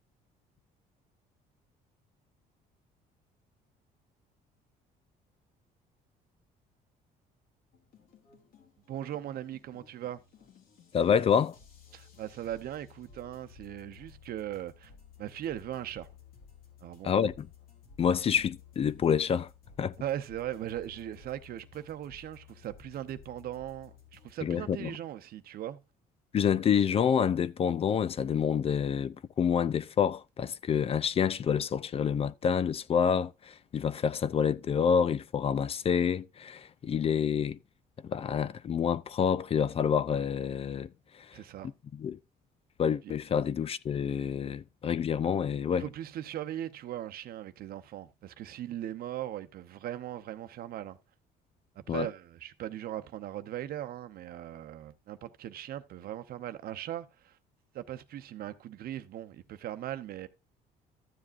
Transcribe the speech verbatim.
Bonjour mon ami, comment tu vas? Ça va et toi? Bah ça va bien, écoute, hein, c'est juste que ma fille elle veut un chat. Alors bon, Ah ouais, moi aussi je suis pour les chats. ouais c'est vrai, bah, j'ai- j'ai- c'est vrai que je préfère au chien, je trouve ça plus indépendant, je trouve ça plus Exactement. intelligent aussi, tu vois. Plus intelligent, indépendant et ça demande euh, beaucoup moins d'efforts parce que un chien, tu dois le sortir le matin, le soir, il va faire sa toilette dehors, il faut ramasser, il est bah, moins propre, il va falloir euh, C'est ça. va lui Puis faire des douches euh, régulièrement et il faut ouais. plus le surveiller, tu vois, un chien avec les enfants, parce que s'il les mord, ils peuvent vraiment vraiment faire mal, hein. Après, Ouais. euh, je suis pas du genre à prendre un Rottweiler, hein, mais euh, n'importe quel chien peut vraiment faire mal. Un chat, ça passe plus, il met un coup de griffe, bon, il peut faire mal, mais